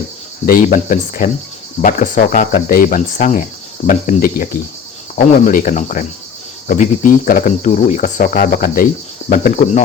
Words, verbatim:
dei ban pen scam bat ka soka ka dei ban sange ban pendik yaki ong meli kanong krem ka V P P kala kan turu i ka soka ba ka dei ban pen kut no